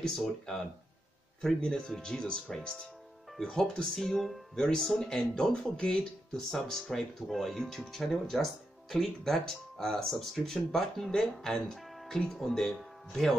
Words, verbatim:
episode, uh, Three Minutes with Jesus Christ. We hope to see you very soon, and don't forget to subscribe to our YouTube channel. Just click that uh, subscription button there and click on the bell